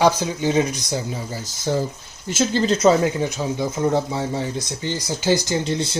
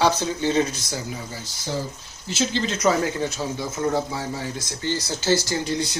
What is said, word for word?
absolutely ready to serve now, guys. So you should give it a try making it at home though. Followed up my, my recipe. It's a tasty and delicious